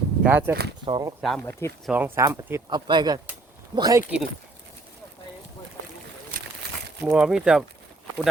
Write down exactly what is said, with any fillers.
กาจะสองสามอาทิตย์สองสามอาทิตย์เอาไปก็ไม่เคยกินบัวมีแต่